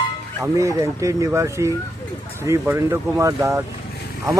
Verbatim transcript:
আমি রেন্টের নিবাসী শ্রী বরেন্দ্র কুমার দাস।